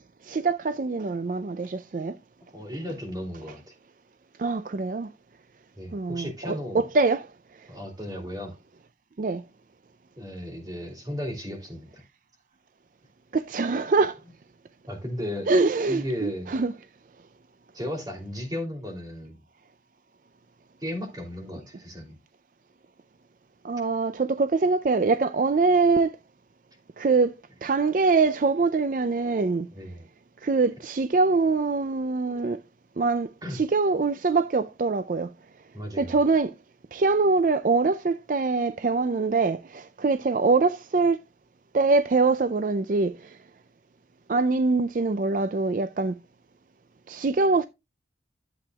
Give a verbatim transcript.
시작하신 지는 얼마나 되셨어요? 어, 일 년 좀 넘은 것 같아요. 아, 그래요? 네, 혹시 어, 피아노 어, 어때요? 아, 어떠냐고요? 네. 네, 이제 상당히 지겹습니다. 그쵸? 아, 근데 이게 제가 봤을 때 안 지겨우는 거는 게임밖에 없는 것 같아요, 세상에. 아, 저도 그렇게 생각해요. 약간 어느 그 단계에 접어들면은 네. 그 지겨울만 지겨울 수밖에 없더라고요. 근데 맞아요. 저는 피아노를 어렸을 때 배웠는데 그게 제가 어렸을 때 배워서 그런지 아닌지는 몰라도 약간 지겨웠어요.